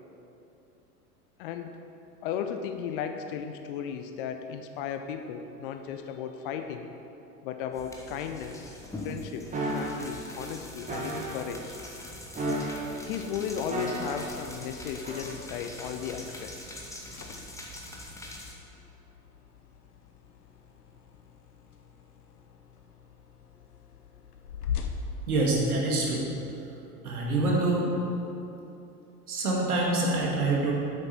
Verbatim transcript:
And I also think he likes telling stories that inspire people, not just about fighting, but about kindness, friendship, family, honesty, and even courage. His movies always have some message hidden inside all the action. Yes, that is true. And even though sometimes I try to